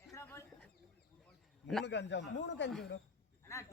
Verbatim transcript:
மூணுக்கு அஞ்சா மூணுக்கு அஞ்சு ப்ரோ